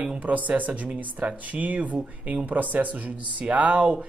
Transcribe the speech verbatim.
em um processo administrativo, em um processo judicial,